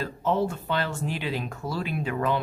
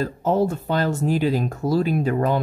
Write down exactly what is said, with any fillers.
all the files needed, including the ROM